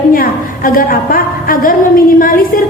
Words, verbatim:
agar apa? Agar meminimalisir